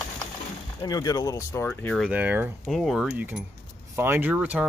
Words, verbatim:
and you'll get a little start here or there, or you can find your return